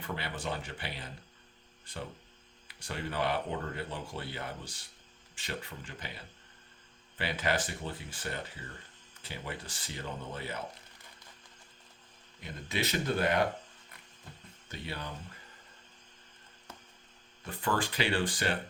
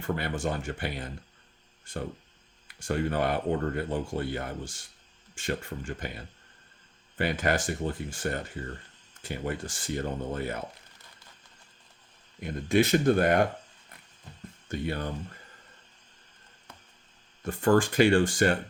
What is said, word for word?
from Amazon Japan. So, so even though I ordered it locally, yeah, I was shipped from Japan. Fantastic looking set here. Can't wait to see it on the layout. In addition to that, the um, the first Kato set